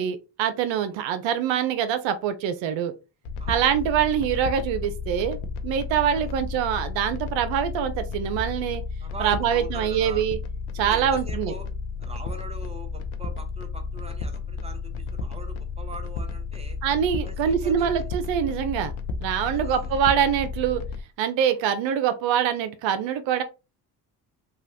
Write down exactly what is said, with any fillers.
అతను ధ అధర్మాన్ని కదా సపోర్ట్ చేశాడు. అలాంటి వాళ్ళని హీరోగా చూపిస్తే, మిగతా వాళ్ళు కొంచెం దాంతో ప్రభావితం అవుతారు. సినిమాల్ని ప్రభావితం ప్రభావితం అవుతారు. అయ్యేవి చాలా మీరెంతసేపు ఉంటున్నాయి. రావణుడు గొప్ప భక్తుడు, భక్తుడు అని అదొక్కటి కారణం చూపిస్తూ రావణుడు గొప్పవాడు అనంటే అని కొన్ని కొన్ని సినిమాలు సినిమాలొచ్చేసాయి నిజంగా. రావణుడు ఆ! గొప్పవాడన్నట్లు, అంటే కర్ణుడు గొప్పవాడన్నట్టు. కర్ణుడు కూడా